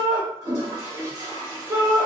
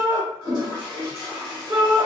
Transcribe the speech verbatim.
(no speech)